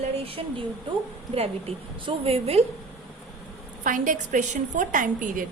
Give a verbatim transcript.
acceleration due to gravity. So we will find the expression for time period.